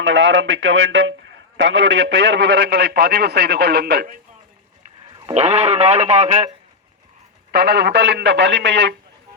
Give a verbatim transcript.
ஆரம்பிக்க வேண்டும். தங்களுடைய பெயர் விவரங்களை பதிவு செய்து கொள்ளுங்கள். ஒவ்வொரு நாளுமாக தனது உடலின் வலிமையை